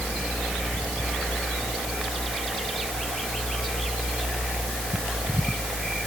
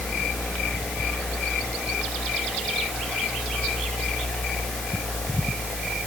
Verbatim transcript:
(no speech)